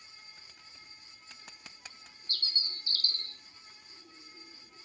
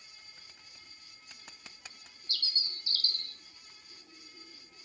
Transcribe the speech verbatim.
(no speech)